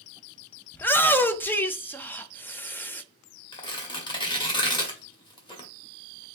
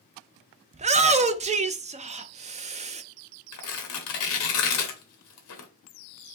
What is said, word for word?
Oh, jeez.